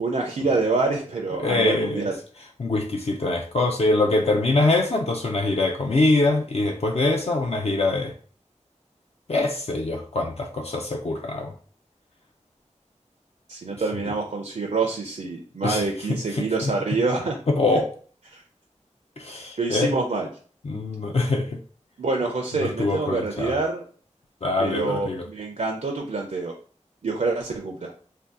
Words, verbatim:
Una gira de bares, pero anda a comer. Eh, un whiskycito en Escocia. Y lo que termina es eso, entonces una gira de comida. Y después de esa, una gira de qué sé yo, cuántas cosas se ocurran. ¿No? Si no terminamos con cirrosis y más de quince kilos arriba, oh. Lo hicimos eh. mal. Bueno, José, no me tengo que retirar, Dale, pero Rodrigo. Me encantó tu planteo y ojalá se cumpla.